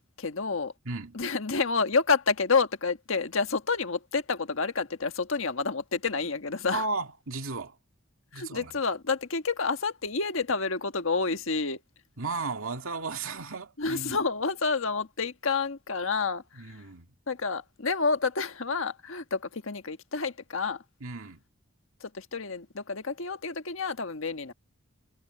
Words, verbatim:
けど、うん、で, でもよかったけどとか言ってじゃあ外に持ってったことがあるかって言ったら外にはまだ持ってってないんやけどさあ実は実は, 実はだって結局朝って家で食べることが多いしまあわざわざそうわざわざ持っていかんから、うん、なんかでも例えばどっかピクニック行きたいとか、うん、ちょっと一人でどっか出かけようっていう時には多分便利な